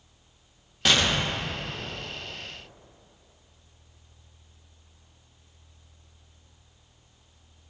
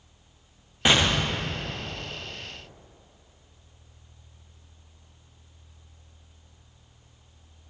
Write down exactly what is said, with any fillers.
(no speech)